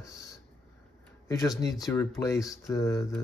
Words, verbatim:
You just need to replace the, the